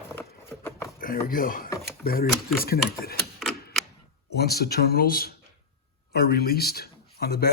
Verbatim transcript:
There we go. Battery disconnected. Once the terminals are released on the battery,